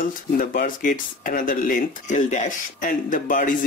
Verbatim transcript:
the bar gets another length L dash, and the bar is